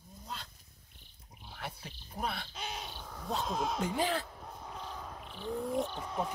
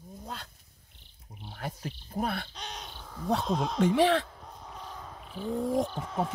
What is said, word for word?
Wow, một mái xịt quá. Wow, con đấy mẹ. Wow, con con